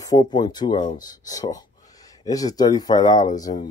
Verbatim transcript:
four point two ounce. So it's just thirty-five dollars. And